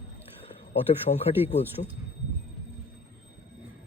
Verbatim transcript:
অতএব সংখ্যাটি equals to